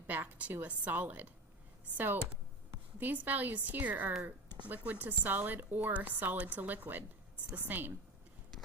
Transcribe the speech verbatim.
back to a solid. So these values here are liquid to solid or solid to liquid. It's the same.